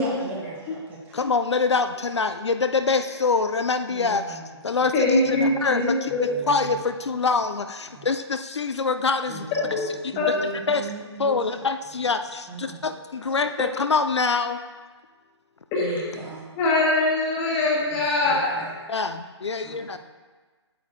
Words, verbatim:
Come on, let it out tonight. The Lord said you've been hurt, but you've been quiet for too long. This is the season where God is placing you to something greater. Come on now. Hallelujah, God. Yeah, yeah, yeah.